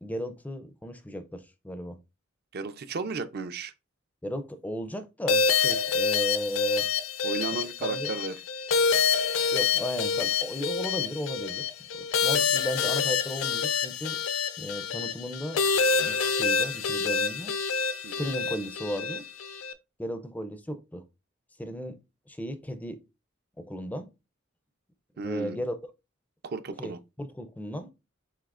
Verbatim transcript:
Geralt'ı konuşmayacaklar galiba. Geralt hiç olmayacak mıymış? Geralt olacak da şey, eee Oynanır bir karakter değil. Yok aynen. O olabilir, olmayabilir. Ama bence ana karakter olmayacak çünkü e, tanıtımında bir şeyde, bir şey dördünde Ciri'nin kolyesi vardı. Geralt'ın kolyesi yoktu. Ciri'nin şeyi kedi okulundan. Hmm. E, Geralt kurt okulu. Şey, kurt okulundan.